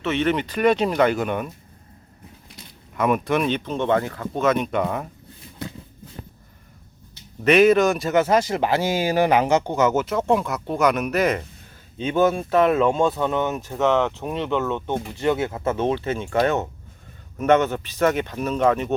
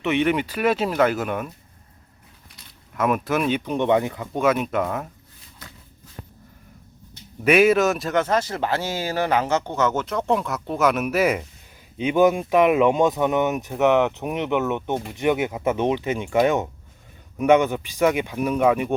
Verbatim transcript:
또 이름이 틀려집니다. 이거는 아무튼 이쁜 거 많이 갖고 가니까. 내일은 제가 사실 많이는 안 갖고 가고 조금 갖고 가는데 이번 달 넘어서는 제가 종류별로 또 무지하게 갖다 놓을 테니까요. 근다고 해서 비싸게 받는 거 아니고